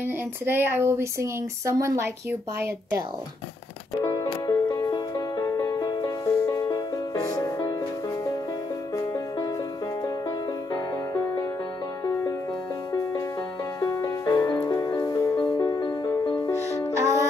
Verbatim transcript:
And today I will be singing Someone Like You by Adele.